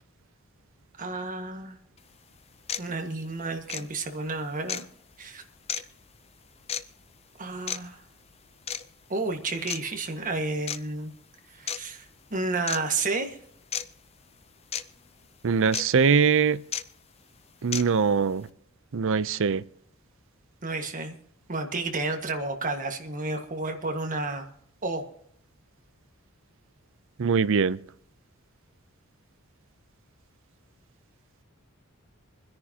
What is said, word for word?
Ah, un animal que empieza con A, a ver. Ah, uy, che, qué difícil. Eh, una C. Una C, no, no hay C. No dice. Bueno, tiene que tener otra vocal, así que me voy a jugar por una O. Muy bien.